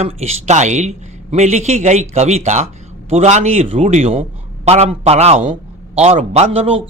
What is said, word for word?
style में लिखी गई कविता पुरानी रूढ़ियों, परंपराओं और बंधनों